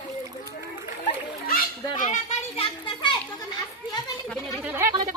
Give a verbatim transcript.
ধরো